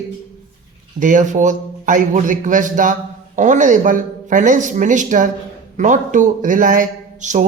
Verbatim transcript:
Therefore, I would request the Honorable Finance Minister not to rely solely